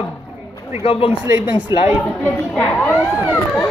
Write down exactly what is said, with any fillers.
Ikaw bang slide ng slide?